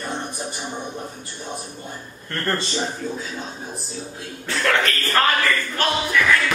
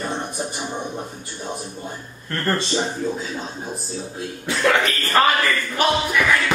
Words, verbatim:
On September eleventh, two thousand one, Sheffield cannot know C O B. He's on this bullshit!